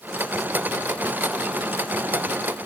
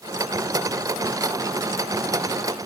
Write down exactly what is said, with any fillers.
(no speech)